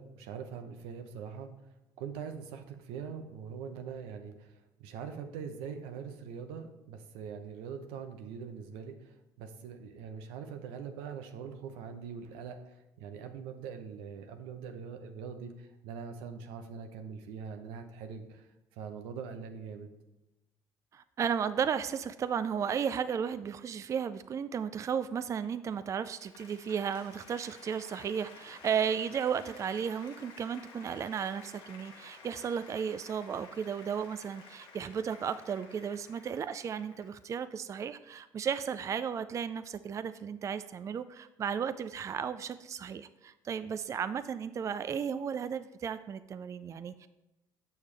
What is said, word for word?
مش عارف أعمل فيها إيه بصراحة، كنت عايز نصيحتك فيها، وهو إن أنا يعني مش عارف أبدأ إزاي أمارس رياضة، بس يعني الرياضة دي طبعًا جديدة بالنسبة لي، بس يعني مش عارف أتغلب بقى على شعور الخوف عندي والقلق، يعني قبل ما أبدأ ال قبل ما أبدأ الرياضة الرياضة دي، إن أنا مثلًا مش هاعرف إن أنا أكمّل فيها، إن أنا هاتحرج، فالموضوع ده قلّقني جامد. أنا مقدّرة إحساسك طبعًا، هو أي حاجة الواحد بيخش فيها بتكون أنت متخوّف مثلًا إن أنت ما تعرفش تبتدي فيها، ما تختارش اختيار صحيح، آآ يضيع وقتك عليها، ممكن كمان تكون قلقان على نفسك إن يحصل لك أي إصابة أو كده، وده هو مثلًا يحبطك أكتر وكده، بس ما تقلقش يعني أنت باختيارك الصحيح مش هيحصل حاجة، وهتلاقي لنفسك الهدف اللي أنت عايز تعمله مع الوقت بتحققه بشكل صحيح. طيب بس عامةً أنت بقى إيه هو الهدف بتاعك من التمارين؟ يعني